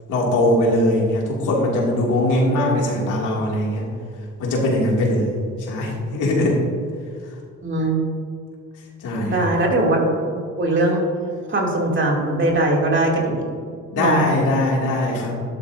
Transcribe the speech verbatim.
เราโตไปเลยอย่างเงี้ยทุกคนมันจะดูงงเงงมากในสายตาเราอะไรเงี้ยมันจะเป็นอย่างนั้นไปเลยใช่ อืมใช่ได้ครับแล้วเดี๋ยวไว้คุยเรื่องความทรงจำใดๆก็ได้กันอีกได้ได้ได้ครับ